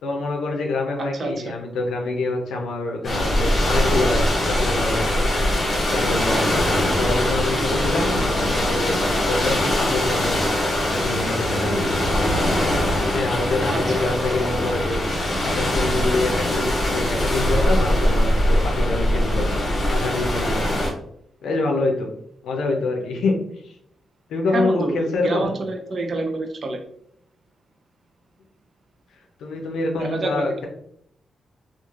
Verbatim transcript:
তো মনে করো যে গ্রামে হয় আচ্ছা, কি? আচ্ছা। আমি তো গ্রামে গিয়ে হচ্ছে আমার গ্রামের অনেকগুলো চাচাতো ভাই আছে। চাচাতো ভাই, সবাই মিলে মিশে ছিলাম। যে ওদের ওদের অনেক পছন্দ হচ্ছে গ্রামে গিয়ে। ওই যে আমাদের আমাদের গ্রাম থেকে মনে করো যে পাটের জমিগুলো একসাথে একসাথে করে না মাছ ধরা হচ্ছে পাখি ধরে শেষ করে। পাখার জন্য ছিল। বেশ ভালো হইতো। মজা হইতো আরকি। তুমি হ্যাঁ কখনো বন্ধু, খেলছো গ্রাম এরকম? অঞ্চলে তো এই খেলাগুলো বেশ চলে। তুমি তুমি এরকম দেখা যাক আ ওইদিকে।